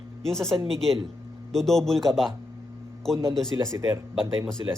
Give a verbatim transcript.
Yung sa San Miguel, do-double ka ba? Kung nandun sila si Ter, bantay mo sila